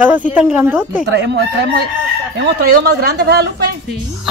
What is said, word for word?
Así tan grandote. Traemos, traemos, hemos traído más grandes, ¿verdad, Lupe? Sí.